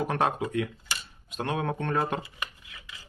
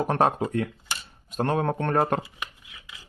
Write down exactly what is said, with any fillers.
контакту і встановимо акумулятор.